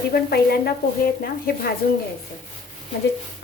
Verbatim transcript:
ती पण पहिल्यांदा पोहे आहेत ना हे भाजून घ्यायचे, म्हणजे